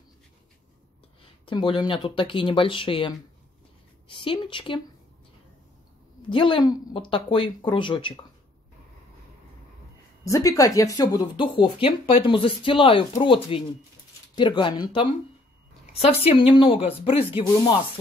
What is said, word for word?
Тем более у меня тут такие небольшие семечки. Делаем вот такой кружочек. Запекать я все буду в духовке, поэтому застилаю противень пергаментом. Совсем немного сбрызгиваю маслом.